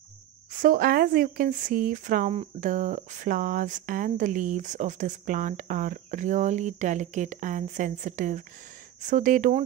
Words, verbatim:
So, as you can see from the flowers and the leaves of this plant are really delicate and sensitive. So, they don't